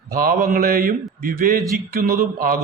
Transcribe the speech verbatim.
ഭാവങ്ങളെയും വിവേചിക്കുന്നതും ആകുന്നു.